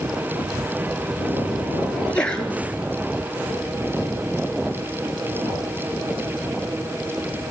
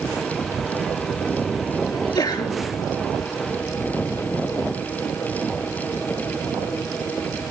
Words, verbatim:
(no speech)